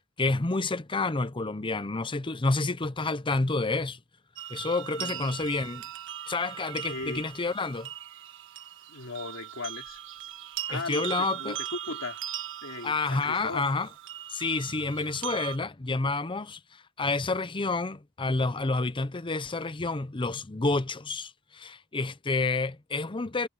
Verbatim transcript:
que es muy cercano al colombiano. No sé, tú, no sé si tú estás al tanto de eso. Eso creo que se conoce bien. ¿Sabes ca- de, qué, de quién Eh, estoy hablando? no, ¿de cuáles? Ah, Estoy los de, hablando... los de Cúcuta, en, en Ajá, Venezuela. ajá. Sí, sí, en Venezuela llamamos a esa región, a los, a los habitantes de esa región, los gochos. Este, es un término